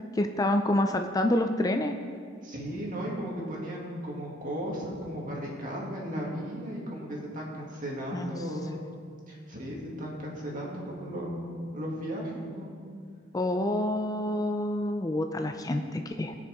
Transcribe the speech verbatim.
que estaban como asaltando los trenes. Sí, ¿no? Y como que ponían como cosas, como barricadas en la vía y como que se están Ah, cancelando sí. los, sí, se están cancelando como los, los viajes, pues. Oh, puta la gente que es